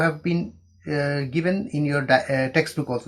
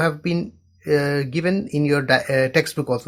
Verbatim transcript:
have been uh, given in your uh, textbook also.